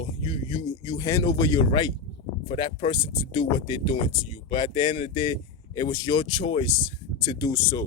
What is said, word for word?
you you you hand over your right for that person to do what they're doing to you. But at the end of the day, it was your choice to do so.